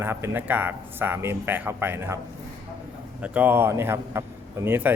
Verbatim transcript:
นะครับเป็นหน้ากาก ทรี เอ็ม แปะเข้าไปนะครับแล้วก็นี่ครับตัวนี้ใส่